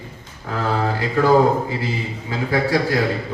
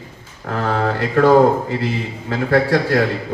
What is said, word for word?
ఎక్కడో ఇది మ్యానుఫ్యాక్చర్ చేయాలి.